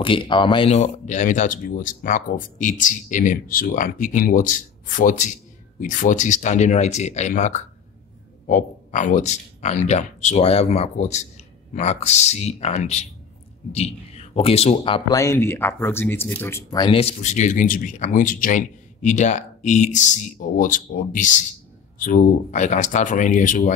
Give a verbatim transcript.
Okay, our minor diameter to be what? Mark of eighty millimeters. So I'm picking what? forty, with forty standing right here. I mark up and what? And down. So I have mark what? Mark C and D. Okay, so applying the approximate method, my next procedure is going to be, I'm going to join either A C or what? Or B C. So I can start from anywhere. So